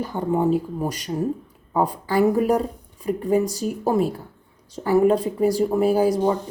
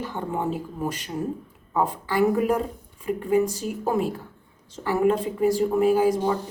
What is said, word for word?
harmonic motion of angular frequency omega. So angular frequency omega is what